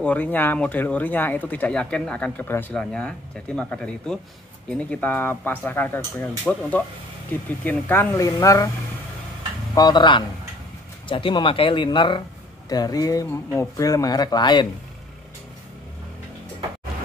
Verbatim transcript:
orinya, model orinya itu tidak yakin akan keberhasilannya. Jadi maka dari itu ini kita pasrahkan ke bengkel bot untuk dibikinkan liner kolteran. Jadi memakai liner dari mobil merek lain.